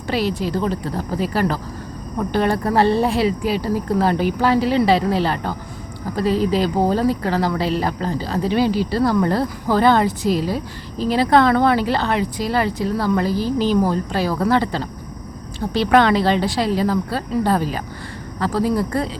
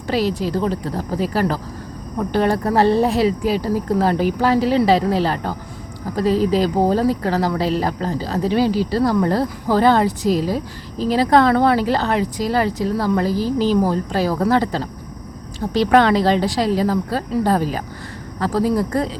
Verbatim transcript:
Spray ചെയ്ത് കൊടുത്തത്. അപ്പോൾ ഇത് കണ്ടോ മുട്ടുകളൊക്കെ നല്ല ഹെൽത്തി ആയിട്ട് നിൽക്കുന്നുണ്ടോ. ഈ പ്ലാന്റിൽ ഉണ്ടായിരുന്നില്ല കേട്ടോ. അപ്പോൾ ഇത് ഇതേപോലെ നിൽക്കണം നമ്മുടെ എല്ലാ പ്ലാന്റും. അതിന് വേണ്ടിയിട്ട് നമ്മൾ ഒരാഴ്ചയിൽ ഇങ്ങനെ കാണുവാണെങ്കിൽ ആഴ്ചയിൽ ആഴ്ചയിൽ നമ്മൾ ഈ നീം ഓയിൽ പ്രയോഗം നടത്തണം. അപ്പോൾ ഈ പ്രാണികളുടെ ശല്യം നമുക്ക് ഉണ്ടാവില്ല. അപ്പോൾ നിങ്ങൾക്ക്